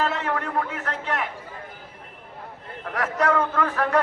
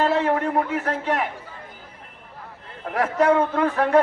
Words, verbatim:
एवढी मोठी संख्या आहे रस्त्यावर उतरून संघ